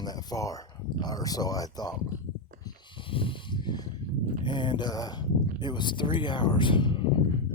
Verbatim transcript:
that far, or so I thought. And uh, it was three hours